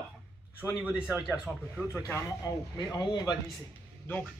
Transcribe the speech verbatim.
Soit au niveau des cervicales sont un peu plus hautes, soit carrément en haut. Mais en haut, on va glisser. Donc,